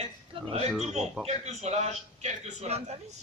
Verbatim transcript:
Ah, je ne vois pas. Quel que soit l'âge, quel que soit la taille.